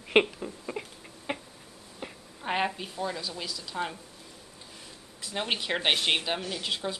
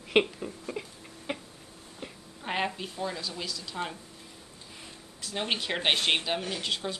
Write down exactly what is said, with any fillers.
I have before, and it was a waste of time. Because nobody cared that I shaved them, and it just grows